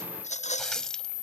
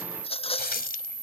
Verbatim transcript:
(no speech)